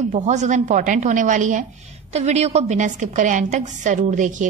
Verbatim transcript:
बहुत ज्यादा इंपॉर्टेंट होने वाली है, तो वीडियो को बिना स्किप करे एंड तक जरूर देखिए।